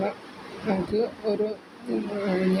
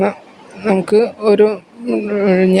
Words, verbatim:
നമുക്ക് ഒരു